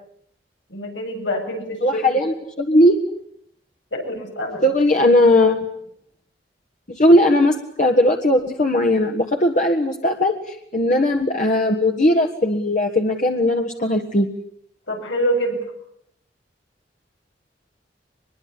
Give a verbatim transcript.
مكانك بقى فين في هو الشغل؟ حاليا في شغلي لا، في المستقبل. شغلي انا في شغلي انا ماسكه دلوقتي وظيفه معينه، بخطط بقى للمستقبل ان انا ابقى مديره في ال- في المكان اللي انا بشتغل فيه. طب حلو جدا.